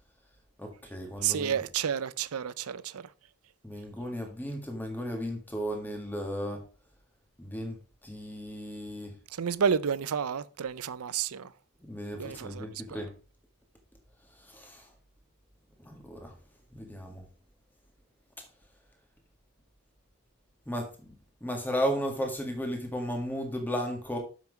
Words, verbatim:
Ok, quando Sì, eh, Men- c'era, c'era, c'era, c'era. Mengoni ha vinto, Mengoni ha vinto nel eh, venti... Se non mi sbaglio due anni fa, tre anni fa massimo. eh, Due anni forse fa nel se non mi sbaglio. ventitré. Allora, vediamo. Ma, ma sarà uno forse di quelli tipo Mahmood, Blanco?